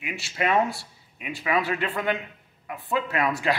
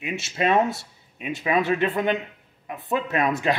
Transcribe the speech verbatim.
Inch pounds. Inch pounds are different than uh, foot pounds, guys.